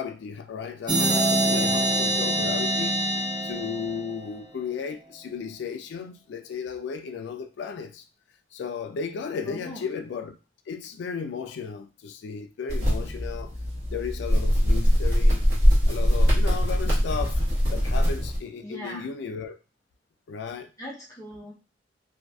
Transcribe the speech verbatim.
gravity, right? That how to control gravity to create civilizations, let's say that way, in another planets. So they got it, they achieved Oh, it, but it's very emotional to see. It's very emotional. There is a lot of mystery, a lot of you know, a lot of stuff that happens in, in the yeah, universe, right? that's cool.